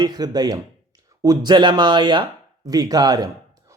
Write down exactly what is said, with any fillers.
ഹൃദയം, ഉജ്ജ്വലമായ വികാരം,